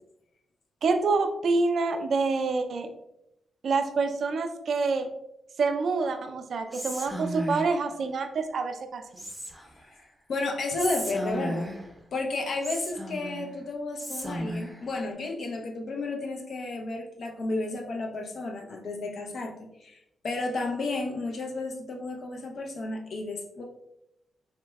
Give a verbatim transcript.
¿Qué tú opinas de las personas que se mudan, o sea, que se mudan con su Summer. pareja sin antes haberse casado? Bueno, eso depende, ¿verdad? Summer. Porque hay veces que tú Summer. te mudas con alguien. Summer. Bueno, yo entiendo que tú primero tienes que ver la convivencia con la persona antes de casarte, pero también muchas veces tú te mudas con esa persona y después